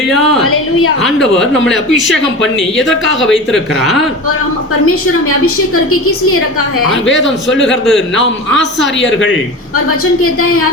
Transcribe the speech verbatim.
ஆண்டவர் நம்மளை அபிஷேகம் பண்ணி எதற்காக வைத்திருக்கிறார்? परमेश्वर हमें अभिषेक करके किस लिए रखा है? வேதம் சொல்லுகிறது நாம் ஆசாரியர்கள். और वचन कहता है